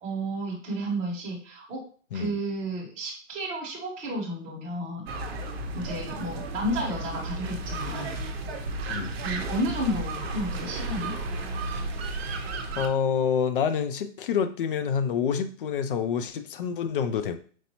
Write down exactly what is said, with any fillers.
어 이틀에 한 번씩. 어 네. 그 십 킬로 십오 킬로 정도면 인제 뭐 남자 여자가 다르겠지만 네. 그 어느 정도 인제 시간이? 어 나는 십 킬로 뛰면 한 오십 분에서 오십삼 분 정도 됨.